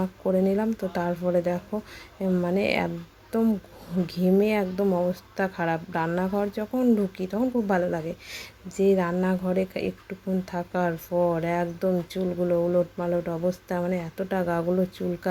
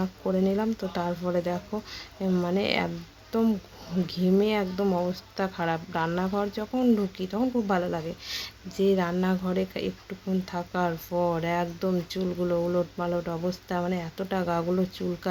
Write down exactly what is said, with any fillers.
করে নিলাম। তো তারপরে দেখো মানে একদম ঘেমে একদম অবস্থা খারাপ। রান্নাঘর যখন ঢুকি তখন খুব ভালো লাগে, যে রান্নাঘরে একটুক্ষণ থাকার পর একদম চুলগুলো উলট পালট অবস্থা, মানে এতটা গাগুলো চুলকা